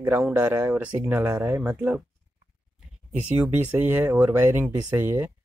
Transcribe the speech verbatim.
Ground आ रहा है और सिग्नल आ रहा है, मतलब इस यू भी सही है और वायरिंग भी सही है।